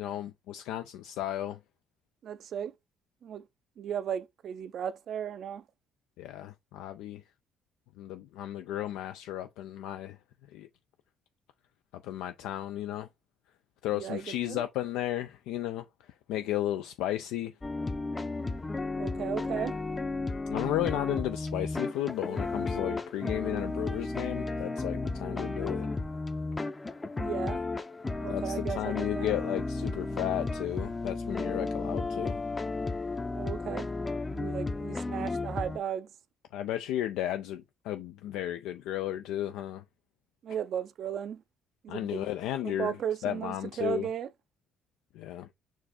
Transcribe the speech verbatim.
you know, Wisconsin style. That's sick. What, do you have like crazy brats there or no? Yeah, Bobby. I'm the I'm the grill master up in my up in my town, you know. Throw yeah, some cheese up in there, you know. Make it a little spicy. Okay, okay. I'm really not into spicy food, but when it comes to like pre-gaming at a Brewers game, that's like the time to do it. Yeah. Okay, that's the time you get like super fat too. That's when you're like allowed to. Okay. Like you smash the hot dogs. I bet you your dad's a, a very good griller too, huh? My dad loves grilling. He's I knew it, and your stepmom too. Yeah.